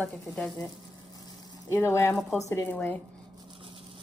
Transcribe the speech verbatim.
Fuck if it doesn't. Either way, I'm gonna post it anyway.